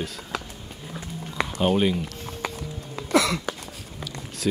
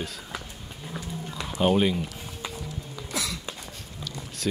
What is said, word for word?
Howling.